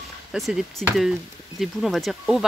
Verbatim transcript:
Ça c'est des petites euh, des boules on va dire ovales.